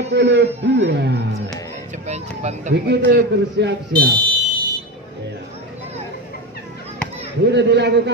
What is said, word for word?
dua. Begitu bersiap-siap. Sudah dilakukan.